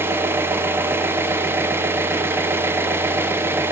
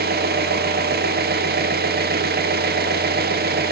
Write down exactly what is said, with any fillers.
(no speech)